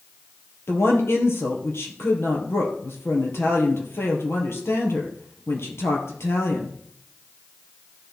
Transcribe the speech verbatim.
The one insult which she could not brook was for an Italian to fail to understand her when she talked Italian.